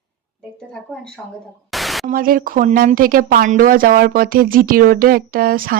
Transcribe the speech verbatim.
দেখতে থাকো এন্ড সঙ্গে থাকো। আমাদের খন্নান থেকে পান্ডুয়া যাওয়ার পথে জিটি রোডে একটা